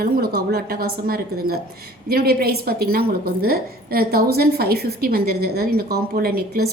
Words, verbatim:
உங்களுக்கு அவ்வளோ அட்டகாசமாக இருக்குதுங்க. இதனுடைய ப்ரைஸ் பார்த்திங்கன்னா உங்களுக்கு வந்து தௌசண்ட் ஃபைவ் ஃபிஃப்டி வந்துடுது. அதாவது இந்த காம்போவில் நெக்லஸ்